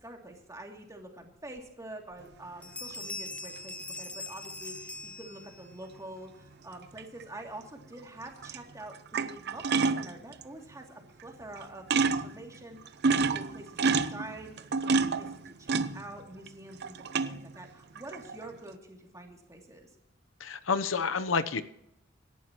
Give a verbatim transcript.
other places. I either look on Facebook or um, social media is a great place to look at it, but obviously you could look at the local um, places. I also did have checked out the Welcome Center. That always has a plethora of information, places to dine, places to check out, museums and things like that. What is your go-to to find these places? Um, so I'm like you.